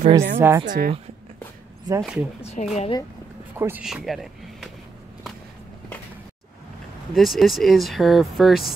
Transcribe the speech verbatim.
Where's Zatu? Zatu. Should I get it? Of course you should get it. This is, is her first